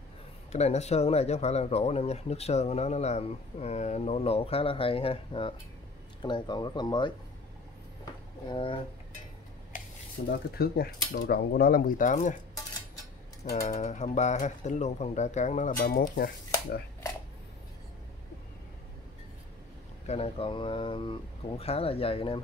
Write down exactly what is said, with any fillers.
Cái này nó sơn cái này chứ không phải là rổ nữa nha, nước sơn của nó nó làm à, nổ nổ khá là hay ha. Đó. Cái này còn rất là mới. À, đó kích thước nha, độ rộng của nó là mười tám nha, à, hai mươi ba ha, tính luôn phần ra cán nó là ba mươi mốt nha. Đây. Cái này còn uh, cũng khá là dày anh em.